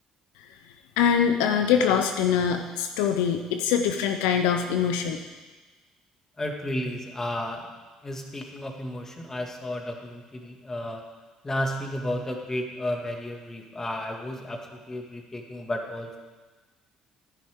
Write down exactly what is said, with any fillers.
and uh, get lost in a story. It's a different kind of emotion. It really is. Uh, is speaking of emotion, I saw a documentary uh, last week about the Great uh, Barrier Reef. Uh, I was absolutely breathtaking, but also